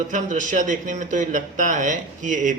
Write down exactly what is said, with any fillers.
प्रथम दृश्य देखने में तो ये लगता है कि ये